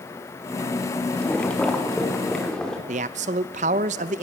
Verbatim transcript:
The absolute powers of the